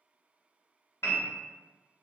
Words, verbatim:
(no speech)